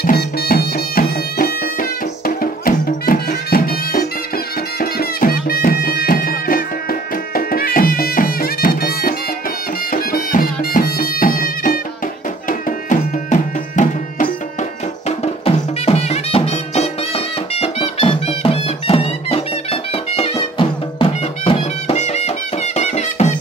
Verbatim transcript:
(no speech)